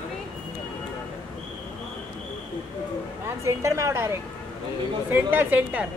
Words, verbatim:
ma'am centre में आओ direct, centre centre